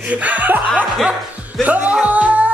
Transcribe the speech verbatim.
This video